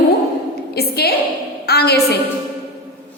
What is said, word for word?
इसके आगे से।